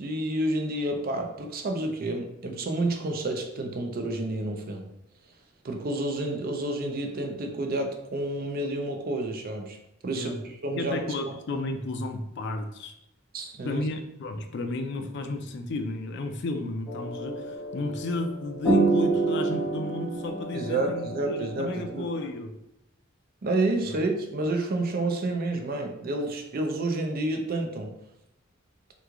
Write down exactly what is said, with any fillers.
E hoje em dia, pá, porque sabes o quê? É porque são muitos conceitos que tentam meter hoje em dia num filme. Porque eles hoje, em- eles hoje em dia têm de ter cuidado com mil e uma coisas, sabes? Por isso é Yeah. que os E filmes já até não com a são. questão da inclusão de partes. Para Sim, mim, é- pronto, para mim não faz muito sentido. É um filme, não, estamos a- não precisa de, de incluir toda a gente do mundo só para dizer exato, exato, "Ah, exato, também exato. apoio." Não é isso, é isso. Mas os filmes são assim mesmo, mãe. Eles, eles hoje em dia tentam.